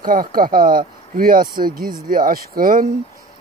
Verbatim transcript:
kahkaha, rüyası gizli aşkın,